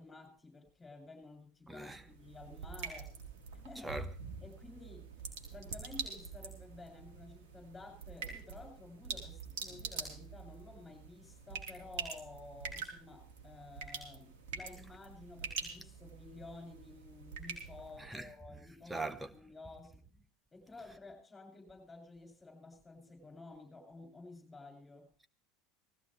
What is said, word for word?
matti perché vengono tutti questi al mare. Certo. E quindi francamente gli starebbe bene anche una città d'arte. Io tra l'altro Budapest, devo dire la verità, non l'ho mai vista, però insomma eh, la immagino perché ho visto milioni di, di foto, di foto certo. meravigliose. E tra l'altro c'è anche il vantaggio di essere abbastanza economico, o, o mi sbaglio?